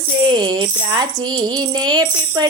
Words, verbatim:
છે પ્રાચીને પીપળ